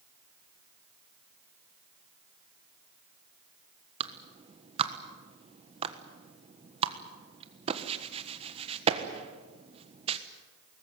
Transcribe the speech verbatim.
(no speech)